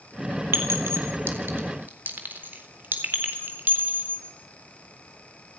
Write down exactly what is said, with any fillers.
(no speech)